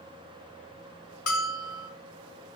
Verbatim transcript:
(no speech)